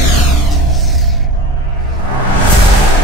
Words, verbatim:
(no speech)